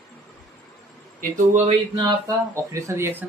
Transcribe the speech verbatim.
ये तो हुआ भाई इतना आपका ऑक्सीडेशन रिएक्शन